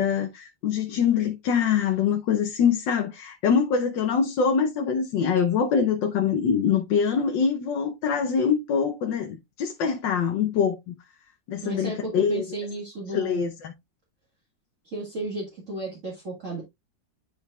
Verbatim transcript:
um jeitinho delicado, uma coisa assim, sabe. É uma coisa que eu não sou, mas talvez assim, ah, eu vou aprender a tocar mi no piano e vou trazer um pouco, né, despertar um pouco dessa Mas sabe por que eu delicadeza, pensei dessa nisso do sutileza. que eu sei o jeito que tu é, que tu é focada.